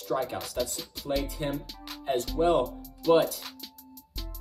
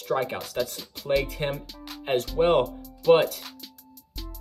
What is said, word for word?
strikeouts. That's plagued him as well. But